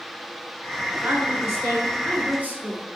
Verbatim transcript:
Father is staying at my school.